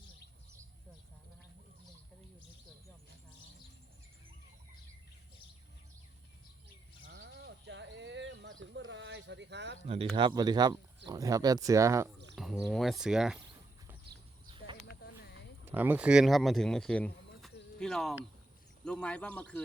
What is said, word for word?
ส่วนสาราอีกหนึ่งก็จะอยู่ในสวนหย่อมนะคะอ้าวจ่าเอมาถึงเมื่อไรสวัสดีครับสวัสดีครับสวัสดีครับครับแอดเสือครับโอ้โหแอดเสือจ่าเอมาตอนไหนมาเมื่อคืนครับมาถึงเมื่อคืนพี่รอมรู้ไหมว่าเมื่อคืน